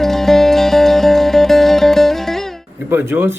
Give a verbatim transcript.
இப்போ ஜோசி